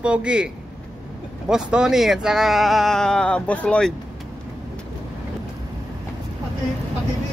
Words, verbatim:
Pogi, Boss Tony at saka Boss Lloyd.